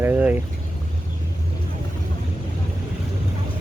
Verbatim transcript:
เลย